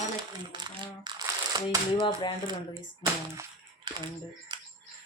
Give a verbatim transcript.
Liva brand రెండు తీసుకున్నాను రెండు